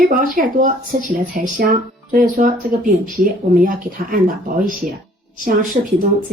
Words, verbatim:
皮薄馅多，吃起来才香。所以说这个饼皮我们要给它按的薄一些，像视频中